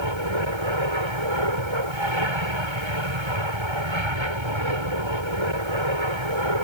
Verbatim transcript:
(no speech)